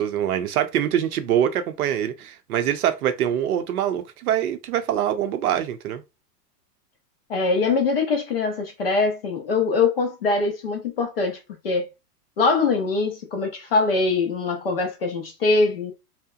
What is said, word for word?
online. Sabe que tem muita gente boa que acompanha ele, mas ele sabe que vai ter um ou outro maluco que vai, que vai falar alguma bobagem, entendeu? É, e à medida que as crianças crescem, eu, eu considero isso muito importante, porque logo no início, como eu te falei, numa conversa que a gente teve,